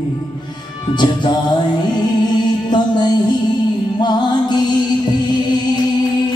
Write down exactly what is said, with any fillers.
जुदाई तो नहीं मांगी थी।